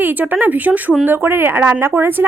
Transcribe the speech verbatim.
এঁচোড়টা না ভীষণ সুন্দর করে রান্না করেছিলাম।